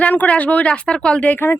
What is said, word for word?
run করে আসবো ওই রাস্তার কল দিয়ে, এখানে